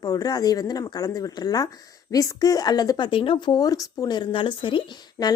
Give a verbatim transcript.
Powder, அதை வந்து நம்ம கலந்து விட்டுறலாம். விஸ்கு அல்லது பார்த்திங்கன்னா ஃபோர்க் ஸ்பூன் இருந்தாலும் சரி, நல்ல